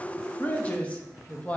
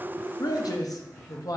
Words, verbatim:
Bridges, reply.